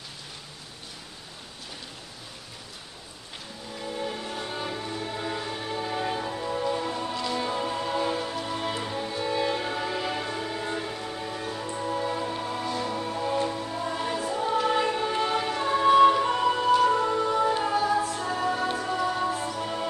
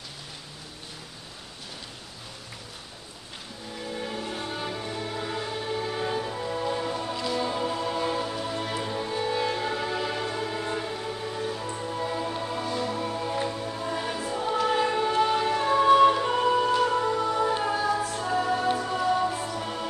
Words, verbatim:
(no speech)